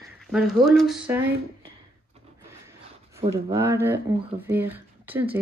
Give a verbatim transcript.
Maar de holo's zijn voor de waarde ongeveer twintig.